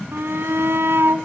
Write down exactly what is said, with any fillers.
(no speech)